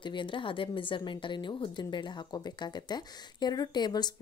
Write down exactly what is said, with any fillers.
ಅಂದರೆ ಅದೇ ಮೆಜರ್ಮೆಂಟಲ್ಲಿ ನೀವು ಉದ್ದಿನಬೇಳೆ ಹಾಕೋಬೇಕಾಗುತ್ತೆ. ಎರಡು ಟೇಬಲ್ ಸ್ಪೂನ್